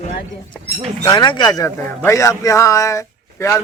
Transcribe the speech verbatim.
कहना क्या चाहते हैं भाई, आप यहाँ आए, प्यार